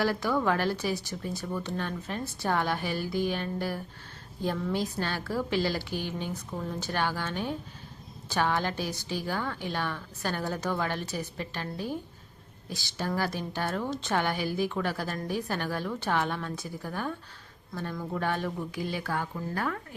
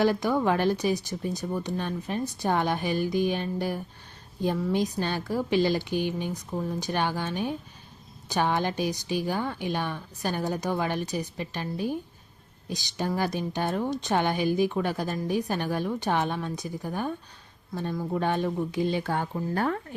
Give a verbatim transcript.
శనగలతో వడలు చేసి చూపించబోతున్నాను ఫ్రెండ్స్. చాలా హెల్దీ అండ్ యమ్మీ స్నాక్. పిల్లలకి ఈవినింగ్ స్కూల్ నుంచి రాగానే చాలా టేస్టీగా ఇలా శనగలతో వడలు చేసి పెట్టండి, ఇష్టంగా తింటారు. చాలా హెల్దీ కూడా కదండి, శనగలు చాలా మంచిది కదా. మనము గుడాలు గుగ్గిళ్ళే కాకుండా